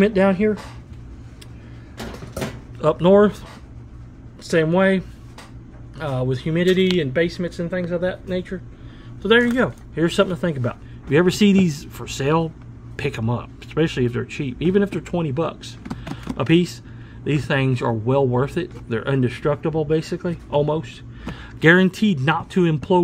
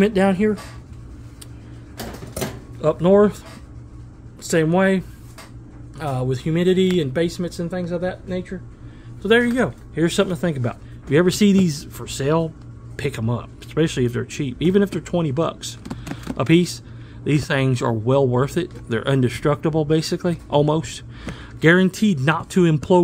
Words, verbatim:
Down here. Up north, same way, uh, with humidity and basements and things of that nature. So there you go. Here's something to think about. If you ever see these for sale, pick them up, especially if they're cheap. Even if they're twenty bucks a piece, these things are well worth it. They're indestructible, basically, almost. Guaranteed not to implode.